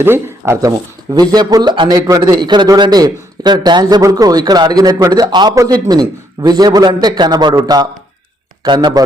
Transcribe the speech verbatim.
ఇది అర్థము. విజిబుల్ అనేటువంటిది ఇక్కడ చూడండి, ఇక్కడ టాంజిబుల్కు ఇక్కడ అడిగినటువంటిది ఆపోజిట్ మీనింగ్. విజిబుల్ అంటే కనబడుట, కనబడు